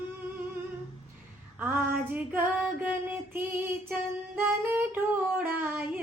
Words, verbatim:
આજ ગગનથી ચંદન ઢોળાય